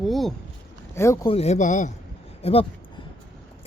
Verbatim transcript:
오, 에어컨 에바 에바